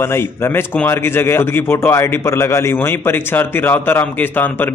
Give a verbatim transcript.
बनाई। रमेश कुमार की जगह खुद की फोटो आईडी पर लगा ली। वहीं परीक्षार्थी रावताराम के स्थान पर